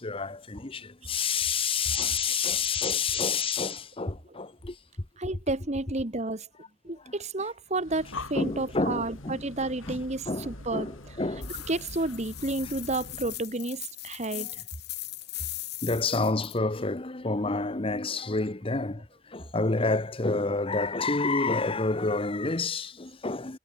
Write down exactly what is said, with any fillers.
after I finish it. It definitely does. It's not for the faint of heart, but it, the writing is superb. You get so deeply into the protagonist's head. That sounds perfect for my next read then. I will add uh, that to the ever growing list.